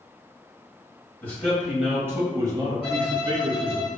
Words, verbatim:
The step he now took was not a piece of favoritism.